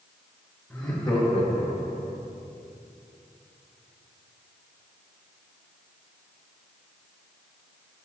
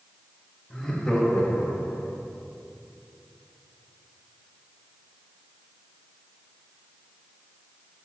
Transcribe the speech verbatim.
(no speech)